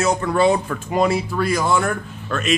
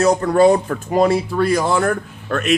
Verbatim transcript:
the open road for twenty-three hundred or eighty